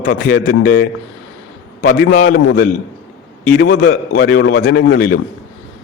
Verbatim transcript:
അധ്യായത്തിൻ്റെ പതിനാല് മുതൽ ഇരുപത് വരെയുള്ള വചനങ്ങളിലും